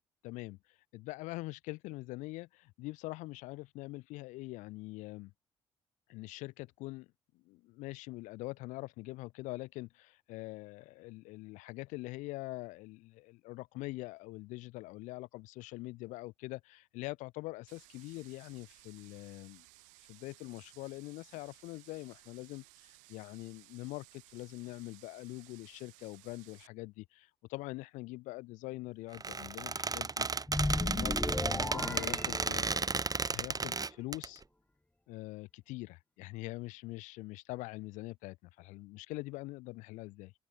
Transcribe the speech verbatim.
تمام، اتبقى بقى مشكلة الميزانية، دي بصراحة مش عارف نعمل فيها إيه، يعني إن الشركة تكون ماشي الأدوات هنعرف نجيبها وكده، ولكن آآ ال الحاجات اللي هي ال ال الرقمية أو الdigital أو اللي ليها علاقة بالسوشيال ميديا بقى وكده، اللي هي تعتبر أساس كبير يعني في ال في بداية المشروع، لإن الناس هيعرفونا إزاي؟ ما إحنا لازم يعني نmarket ولازم نعمل بقى logo للشركة وbrand والحاجات دي، وطبعًا إن إحنا نجيب بقى designer يقعد يعمل لنا الحاجات دي، هياخد فلوس آآ كتيرة، يعني هي مش مش مش تبع الميزانية بتاعتنا، فالمشكلة دي بقى نقدر نحلها إزاي؟